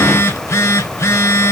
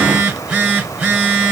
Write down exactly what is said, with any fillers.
(no speech)